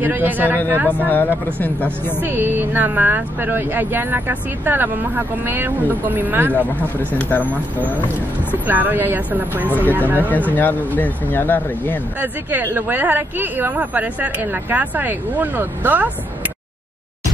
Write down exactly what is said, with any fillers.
Quiero llegar a casa. Vamos a dar la presentación. Sí, nada más, pero allá en la casita la vamos a comer junto y, con mi mamá. Y la vas a presentar más todavía. Sí, claro, ya ya se la puede enseñar. Porque tienes que enseñar, de enseñar la rellena. Así que lo voy a dejar aquí y vamos a aparecer en la casa en uno, dos...